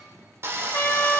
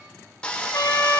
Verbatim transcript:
(no speech)